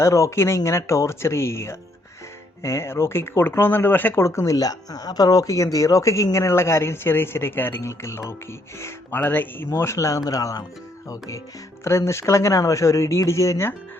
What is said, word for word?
അത് റോക്കിനെ ഇങ്ങനെ ടോർച്ചർ ചെയ്യുക. റോക്കിക്ക് കൊടുക്കണമെന്നുണ്ട്, പക്ഷേ കൊടുക്കുന്നില്ല. അപ്പോൾ റോക്കിക്ക് എന്ത് ചെയ്യും? റോക്കിക്ക് ഇങ്ങനെയുള്ള കാര്യങ്ങൾ, ചെറിയ ചെറിയ കാര്യങ്ങൾക്കില്ല. റോക്കി വളരെ ഇമോഷണൽ ആകുന്ന ഒരാളാണ്. ഓക്കെ, അത്രയും നിഷ്കളങ്കനാണ്. പക്ഷേ ഒരു ഇടി ഇടിച്ച് കഴിഞ്ഞാൽ